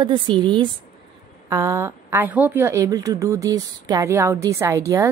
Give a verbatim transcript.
the series. uh, I hope you are able to do this, carry out these ideas.